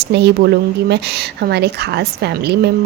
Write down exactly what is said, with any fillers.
नहीं बोलूँगी मैं, हमारे ख़ास फैमिली मेम्बर